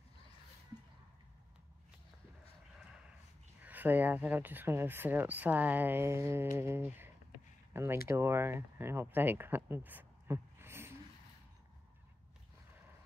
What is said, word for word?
So yeah, I think I'm just gonna sit outside at my door and hope that he comes.